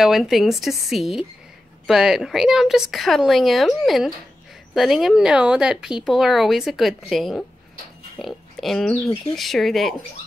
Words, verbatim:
and things to see, but right now I'm just cuddling him and letting him know that people are always a good thing, right? And making sure that